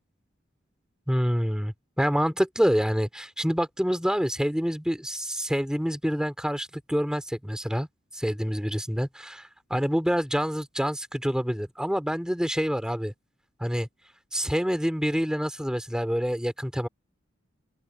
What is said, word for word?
Hmm. Ya mantıklı yani. Şimdi baktığımızda abi sevdiğimiz bir sevdiğimiz biriden karşılık görmezsek mesela sevdiğimiz birisinden hani bu biraz can can sıkıcı olabilir. Ama bende de şey var abi. Hani sevmediğim biriyle nasıl mesela böyle yakın temas